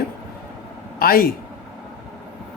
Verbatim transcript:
आई